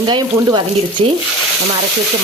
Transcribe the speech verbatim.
வெங்காயம் பூண்டு வதங்கிடுச்சு. நம்ம அரைச்சி வச்ச